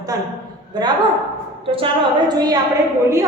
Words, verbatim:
તન. બરાબર? તો ચાલો હવે જોઈએ આપણે બોલીએ